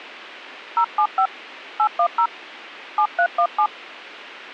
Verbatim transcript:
(no speech)